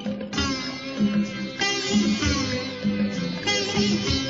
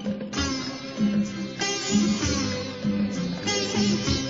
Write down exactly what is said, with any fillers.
(no speech)